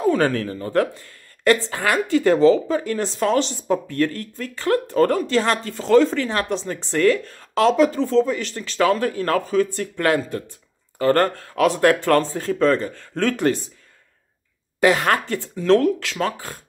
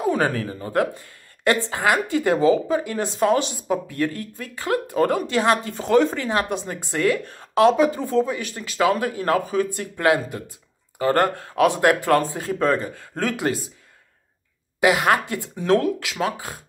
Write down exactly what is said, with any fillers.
unten rein, oder? Jetzt haben die den Whopper in ein falsches Papier eingewickelt, oder? Und die, hat, die Verkäuferin hat das nicht gesehen, aber drauf oben ist dann gestanden, in Abkürzung planted, oder? Also der pflanzliche Burger. Lütlis, der hat jetzt null Geschmack.